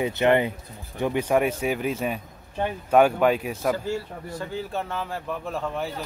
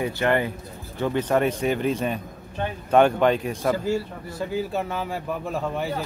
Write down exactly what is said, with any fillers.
चाय जो भी सारे सेवरीज हैं तारक भाई के सब। शबील का नाम है बाबुल हवाई।